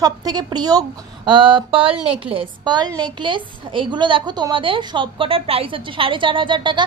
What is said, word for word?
সব থেকে প্রিয় পার্ল নেকলেস পার্ল নেকলেস এগুলো দেখো তোমাদের সবকটার প্রাইস হচ্ছে সাড়ে চার হাজার টাকা।